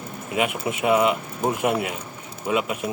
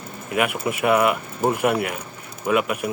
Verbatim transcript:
Pinasok ko sa bulsa niya, wala pa siyang